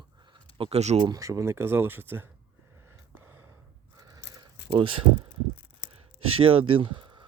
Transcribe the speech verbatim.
Покажу вам, щоб ви не казали, що це ось ще один